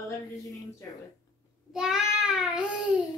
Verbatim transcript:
What letter does your name start with? Dad.